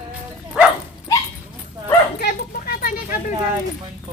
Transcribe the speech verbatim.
Kaya bukbuk ata niya kabel.